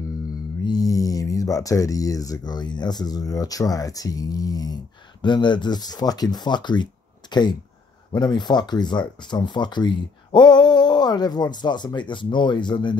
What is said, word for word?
Yeah, he's about thirty years ago. You know, that's a try team. Then the, this fucking fuckery came. When I mean fuckery, is like some fuckery. Oh, and everyone starts to make this noise, and then